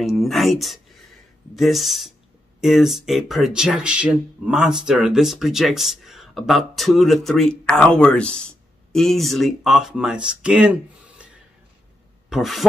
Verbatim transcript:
night. This is a projection monster. This projects about two to three hours easily off my skin. Perform